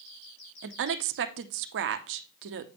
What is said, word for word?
An unexpected scratch denotes